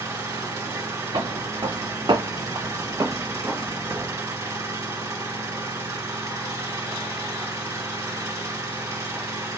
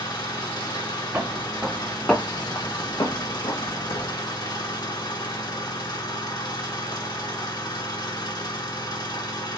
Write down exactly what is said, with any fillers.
(no speech)